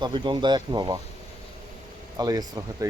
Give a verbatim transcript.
Ta wygląda jak nowa, ale jest trochę tej